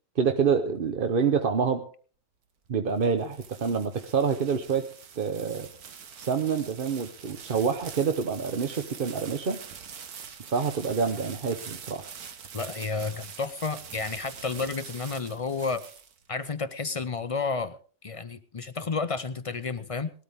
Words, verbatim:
كده كده ال- الرنجة طعمها بيبقى مالح، انت فاهم، لما تكسرها كده بشوية آه، سمنة، انت فاهم، وت- وتشوحها كده تبقى مقرمشة، كده مقرمشة، بصراحة تبقى جامدة يعني، حاسس بصراحة. لا هي كانت تحفة يعني، حتى لدرجة ان انا اللي هو عارف انت تحس الموضوع يعني مش هتاخد وقت عشان تترجمه، فاهم؟